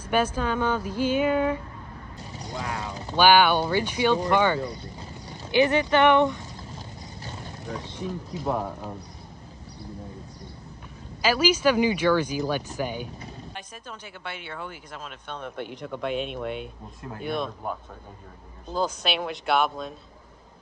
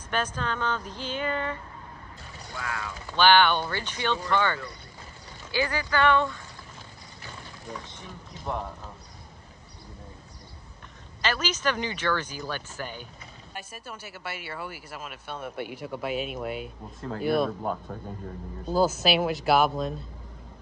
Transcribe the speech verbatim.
It's the best time of the year. Wow. Wow, Ridgefield Park. Building. Is it though? The Shinkiba of the United States. At least of New Jersey, let's say. I said don't take a bite of your hoagie because I want to film it, but you took a bite anyway. We'll see my younger block right here in New Year's. Little sandwich goblin.